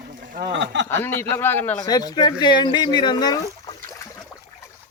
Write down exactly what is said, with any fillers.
Subscribe చేయండి మీరందరూ.